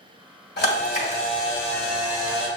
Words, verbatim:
(no speech)